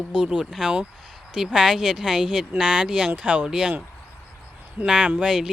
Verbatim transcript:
บุรุษเฮาที่พาเฮ็ดให้เฮ็ดนาเลี้ยงข้าวเลี้ยงน้ำไว้